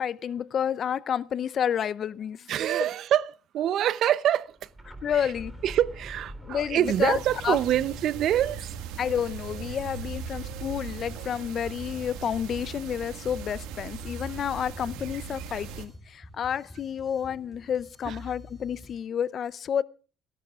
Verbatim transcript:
Fighting because our companies are rivalries. What? Really. Very Is that because a uh, coincidence? I don't know. We have been from school, like from very foundation, we were so best friends. Even now, our companies are fighting. Our C E O and his com- her company C E Os are so